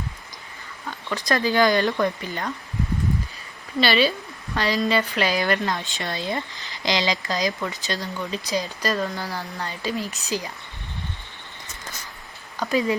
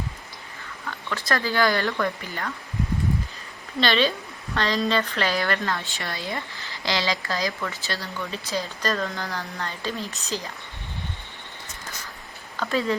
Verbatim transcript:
കുറച്ചധികം ആയാലും കുഴപ്പമില്ല. പിന്നെ ഒരു അതിൻ്റെ ഫ്ലേവറിന് ആവശ്യമായ ഏലക്കായ പൊടിച്ചതും കൂടി ചേർത്ത് അതൊന്ന് നന്നായിട്ട് മിക്സ് ചെയ്യാം. അപ്പോൾ ഇതിൽ